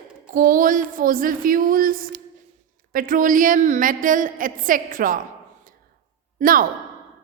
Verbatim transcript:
coal, fossil fuels, petroleum, metal, et cetera. Now,